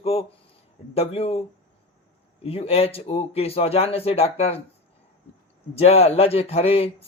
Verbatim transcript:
को W U H O के सौजन्य से डॉक्टर जलज खरे